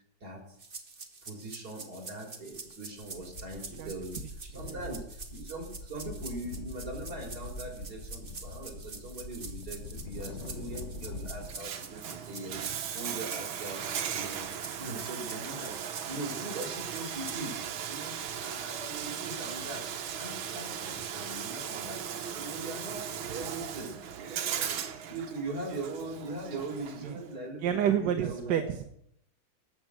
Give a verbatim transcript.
that position or that uh, situation was trying to tell you. Sometimes some some people you, you might have never encountered rejection before. All of a sudden somebody will reject you. Maybe you're studying girl, you ask out, you going to say yes. One girl ask you out, you say no. You know, so you dey feel like, you know, you just feel to you. You know, ah, you know, this and that. And you are like, and you know, like, you know, you are not everything. You know, you too, you have your own, you have your own issues. Sometimes I look You at know my everybody's younger brother. specs.